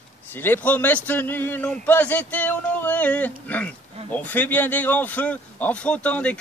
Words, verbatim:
Si les promesses tenues n'ont pas été honorées, on fait bien des grands feux en frottant des